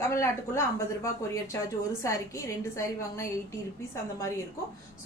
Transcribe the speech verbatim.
தமிழ்நாட்டுக்குள்ள ஐம்பது ரூபாய் கொரியர் சார்ஜ், ஒரு சாரிக்கு ரெண்டு சாரி வாங்கினா எயிட்டி ருபீஸ் அந்த மாதிரி இருக்கும்.